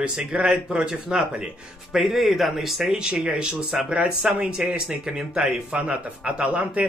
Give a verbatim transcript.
сыграет против Наполи. В преддверии данной встречи я решил собрать самые интересные комментарии фанатов Аталанты